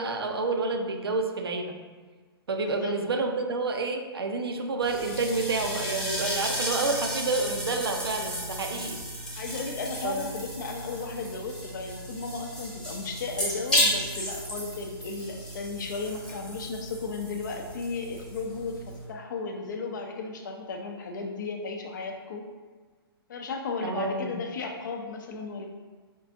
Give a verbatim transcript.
أو أول ولد بيتجوّز في العيلة، فبيبقى بالنسبة لهم ده اللي هو إيه، عايزين يشوفوا بقى الإنتاج بتاعه بقى، يعني بيبقى اللي عارفة اللي هو أول حفيد ده بيبقى متدلّع فعلًا، ده حقيقي. عايزة أقول لِك أنا فعلًا في بيتنا أنا أول واحدة اتجوّزت، فالمفروض ماما أصلًا تبقى مشتاقة لدوّة، بس لأ خالص هي بتقول لي: "لأ استني شوية ما تعملوش نفسكم من دلوقتي، اخرجوا واتفسحوا وانزلوا، بعد كده مش هتعرفوا تعملوا الحاجات ديّة، عيشوا حياتكم." فأنا مش عارفة هو اللي بعد كده آه. ده فيه عقاب مثلًا والّا